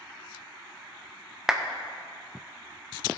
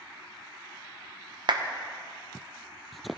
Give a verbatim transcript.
(no speech)